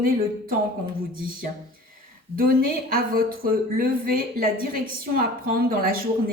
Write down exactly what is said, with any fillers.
Donnez le temps qu'on vous dit. Donnez à votre lever la direction à prendre dans la journée.